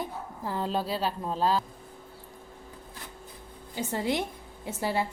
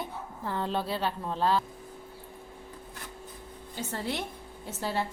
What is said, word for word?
लगे राख्नु होला। यसरी यसलाई राख